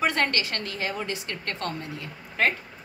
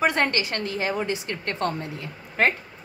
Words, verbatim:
Presentation दी है वो descriptive form में दी है, राइट।